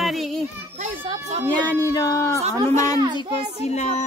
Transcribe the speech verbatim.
यहाँनिर हनुमानजीको शिला